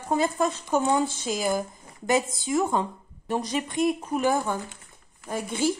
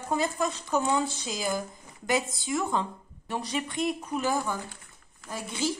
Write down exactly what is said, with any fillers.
La première fois, je commande chez euh, Bêtes Sûres. Donc, j'ai pris couleur euh, gris.